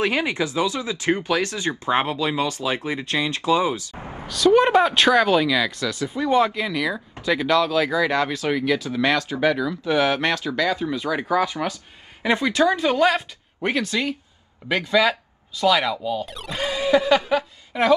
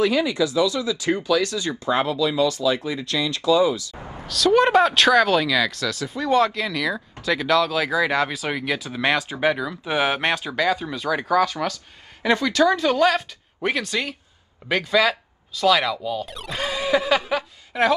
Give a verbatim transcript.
handy because those are the two places you're probably most likely to change clothes. So what about traveling access? If we walk in here, take a dogleg right, obviously we can get to the master bedroom. The master bathroom is right across from us. And if we turn to the left, we can see a big fat slide out wall. And I hope